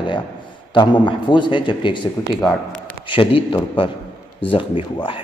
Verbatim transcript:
गया। ताहम महफूज है, जबकि एक सिक्योरिटी गार्ड शदीद तौर पर ज़ख्मी हुआ है।